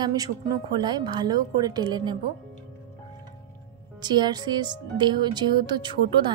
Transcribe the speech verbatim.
আমি শুকনো খোলায় ভালো করে টেলে নেব। চিয়া সিডস দেহ যেহেতু ছোট